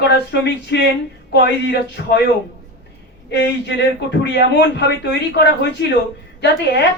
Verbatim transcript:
করা শ্রমিক ছিলেন কয়েদিরা স্বয়ং। এই জেলের কুঠুরি এমন ভাবে তৈরি করা হয়েছিল যাতে এক